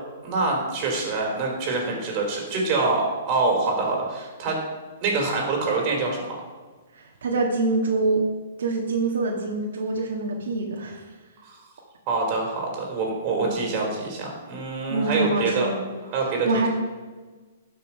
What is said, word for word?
那确实，那确实很值得吃，就叫哦，好的好的，它那个韩国的烤肉店叫什么？它叫金猪，就是金色的金猪，就是那个 pig，好的好的，我我我记一下，我记一下。嗯，还有嗯，很好别的，吃。还有别的推荐。我还